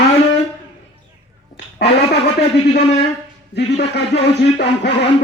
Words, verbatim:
আৰু অলপ আগতে যিকেইজনে যিকেইটা কাৰ্যসূচীত অংশগ্ৰহণ